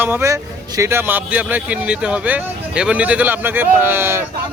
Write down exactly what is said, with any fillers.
দাম হবে সেটা মাপ দিয়ে আপনাকে কিনে নিতে হবে। এবার নিতে গেলে আপনাকে